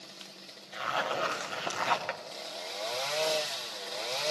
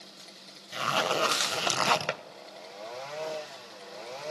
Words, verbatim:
(no speech)